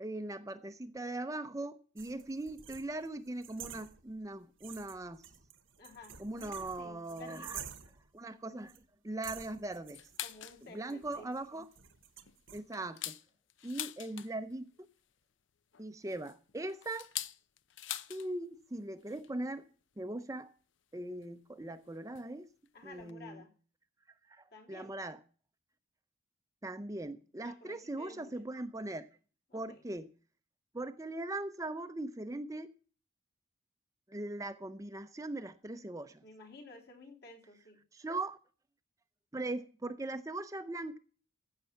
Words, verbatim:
en la partecita de abajo y es finito y largo y tiene como unas unas unas como unos sí, unas cosas largas verdes, como un blanco sí. abajo, exacto, y es larguito y lleva esa, y si le querés poner cebolla, eh, la colorada es Ajá, eh, la morada ¿También? la morada también, las tres cebollas se pueden poner. ¿Por okay. qué? Porque le da un sabor diferente la combinación de las tres cebollas. Me imagino, debe ser muy intenso, sí. Yo, porque la cebolla blanca,